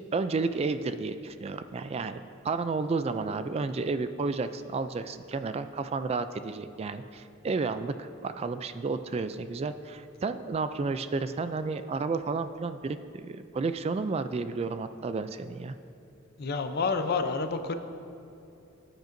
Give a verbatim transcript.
öncelik evdir diye düşünüyorum. Yani, yani paran olduğu zaman abi önce evi koyacaksın, alacaksın kenara, kafan rahat edecek yani. Evi aldık, bakalım şimdi oturuyoruz ne güzel. Sen ne yaptın o işleri? Sen hani araba falan filan bir koleksiyonun var diye biliyorum hatta ben senin ya. Ya var var araba